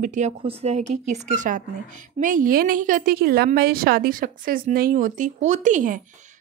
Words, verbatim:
बिटिया खुश रहेगी किसके साथ नहीं। मैं ये नहीं कहती कि लव मैरिज शादी सक्सेस नहीं होती, होती हैं,